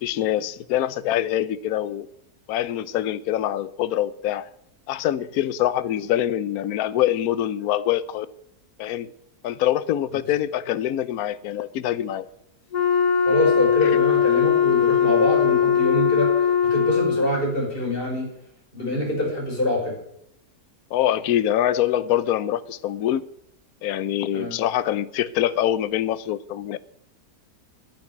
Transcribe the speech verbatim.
مفيش ناس، بتلاقي نفسك قاعد هادي كده و... وقاعد منسجم كده مع الخضره وبتاع. احسن بكتير بصراحه بالنسبه لي من من اجواء المدن واجواء القاهره، فاهم؟ فانت لو رحت المنوفيه تاني يبقى كلمني اجي معاك، يعني اكيد هاجي معاك. خلاص لو كده كده انا هكلمك ونروح مع بعض ونقضي يومين كده، هتتبسط بصراحه جدا فيهم يعني، بما انك انت بتحب الزراعه وكده. اه اكيد، انا عايز اقول لك برضو لما رحت اسطنبول يعني تمام. بصراحه كان في اختلاف قوي ما بين مصر واسطنبول.